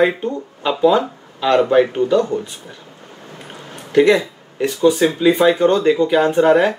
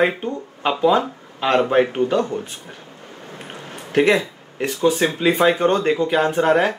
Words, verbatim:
By two upon R by two the whole square. ठीक है, इसको सिंप्लीफाई करो, देखो क्या आंसर आ रहा है।